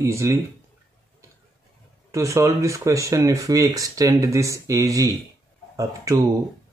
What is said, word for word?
easily. To solve this question, if we extend this A G up to